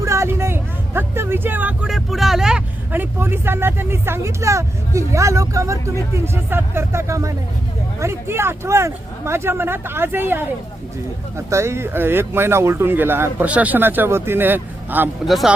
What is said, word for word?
पुढे आली नाही, फक्त विजय वाकोडे पुढे आले आणि पोलिसांना त्यांनी सांगितलं की या लोकांवर तुम्ही तीनशे सात करता कामा नये आणि ती आठवण माझ्या मनात आजही आहे. आताही एक महिना उलटून गेला प्रशासनाच्या वतीने जसं